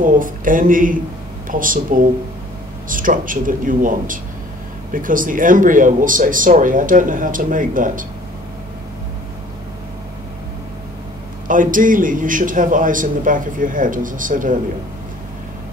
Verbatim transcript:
forth any possible structure that you want, because the embryo will say, sorry, I don't know how to make that. Ideally, you should have eyes in the back of your head, as I said earlier.